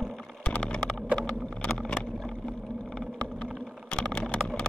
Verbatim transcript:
(no speech)